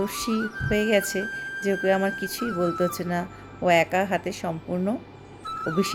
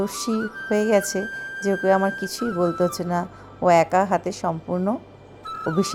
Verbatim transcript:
খুশি হয়ে গেছে যে ওকে আমার কিছুই বলতে হচ্ছে না, ও একা হাতে সম্পূর্ণ অভিষেক